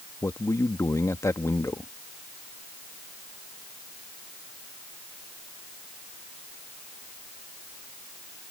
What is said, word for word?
What were you doing at that window?